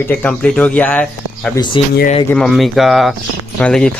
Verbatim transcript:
Take complete हो गया है। अभी सीन ये है कि मम्मी का मतलब कि